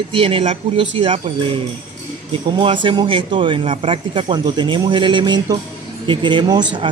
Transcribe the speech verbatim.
Tiene la curiosidad pues de, de cómo hacemos esto en la práctica cuando tenemos el elemento que queremos hacer.